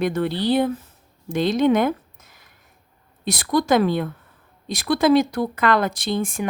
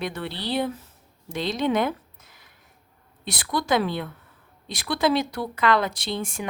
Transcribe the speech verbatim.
sabedoria dele, né? Escuta-me, escuta-me tu, cala-te e ensina